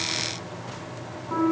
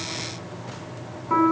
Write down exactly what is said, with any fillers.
(no speech)